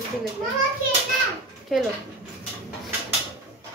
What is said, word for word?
खेलो